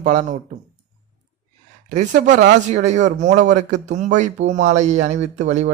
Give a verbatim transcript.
பலனூட்டும். ரிஷப ராசியுடையோர் மூலவருக்கு தும்பை பூமாலையை அணிவித்து வழிபட